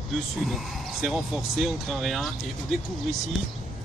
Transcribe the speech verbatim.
dessus. Donc c'est renforcé, on craint rien et on découvre ici